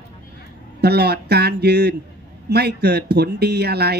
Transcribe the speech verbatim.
ตลอดการยืนไม่เกิดผลดีอะไร